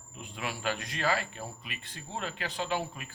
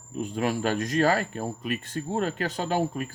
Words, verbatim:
dos drones da D J I, que é um clique seguro. Aqui é só dar um clique